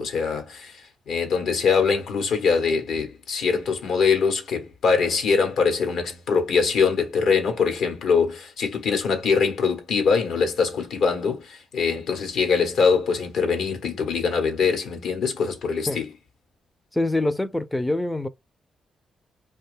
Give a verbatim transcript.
O sea, eh, donde se habla incluso ya de, de ciertos modelos que parecieran parecer una expropiación de terreno. Por ejemplo, si tú tienes una tierra improductiva y no la estás cultivando, eh, entonces llega el Estado pues a intervenirte y te obligan a vender, ¿si me entiendes? Cosas por el Sí, estilo. sí, sí, lo sé porque yo vivo en... Bo-